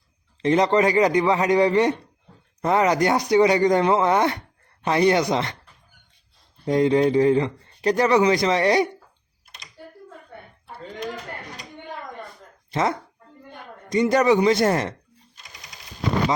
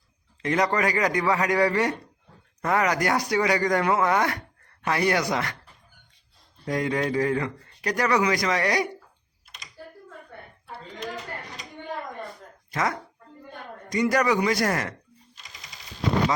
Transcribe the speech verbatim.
এইগিলা কৈ থাকি ৰাতিপুৱা সাৰি পাবি হা ৰাতি শাস্তি কৰি থাকি তই মোক হা হাঁহি আছা এইটো এইটো এইটো কেতিয়াৰ পৰা ঘুমাইছে মা এই হা তিনিটাৰ পৰা ঘুমাইছে